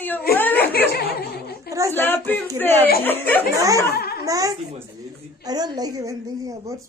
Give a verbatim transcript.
Slap him there. I don't like it when thinking about